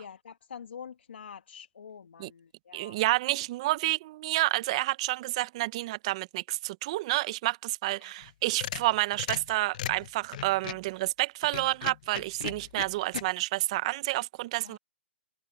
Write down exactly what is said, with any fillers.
Ja, gab's dann so einen Knatsch? Oh J- Mann, ja. Ja, nicht nur wegen mir. Also er hat schon gesagt, Nadine hat damit nichts zu tun, ne? Ich mache das, weil ich vor meiner Schwester einfach ähm, den Respekt verloren habe, weil ich sie nicht mehr so als meine Schwester ansehe aufgrund dessen,